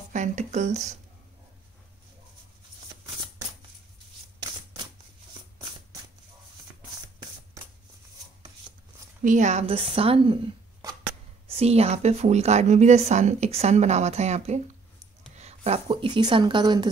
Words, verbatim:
Pentacles, we have the sun. सी यहाँ पे fool card में भी द सन, एक सन बना हुआ था यहाँ पे, और आपको इसी सन का तो इंतजार